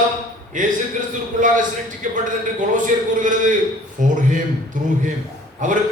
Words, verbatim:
இயேசு கிறிஸ்துவுக்குள்ளாக சிருஷ்டிக்கப்பட்டது என்று கொலோசியர் கூறுகிறது. For him, through him. அவருக்கு